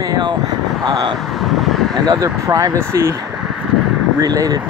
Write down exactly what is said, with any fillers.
uh, and other privacy related